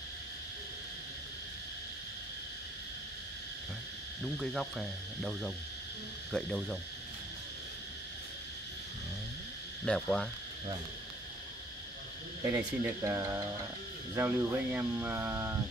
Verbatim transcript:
Đấy, đúng cái góc này, đầu rồng, gậy đầu rồng. Đấy, đẹp quá. Vâng. Đây này xin được uh, giao lưu với anh em uh,